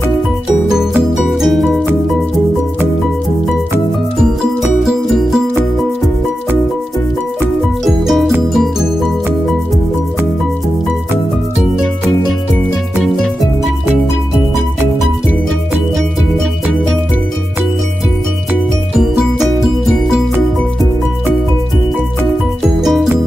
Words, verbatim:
(no speech)